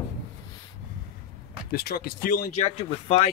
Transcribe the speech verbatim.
This truck is fuel injected with five